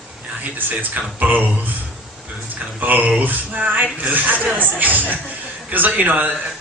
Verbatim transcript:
I hate to say it's kind of both. It's kind of both. Well, I'd, I'd really say. Because, you know,